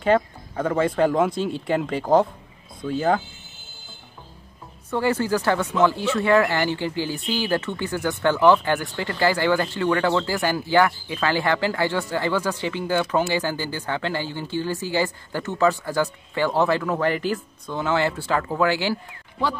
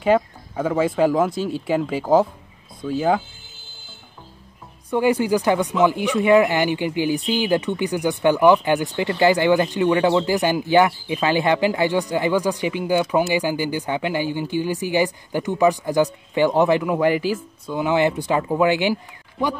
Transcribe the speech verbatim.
cap, otherwise while launching it can break off. So yeah, so guys, we just have a small issue here, and you can clearly see the two pieces just fell off as expected, guys. I was actually worried about this, and yeah, it finally happened. I just I was just shaping the prong, guys, and then this happened, and you can clearly see, guys, the two parts just fell off. I don't know where it is, so now I have to start over again. What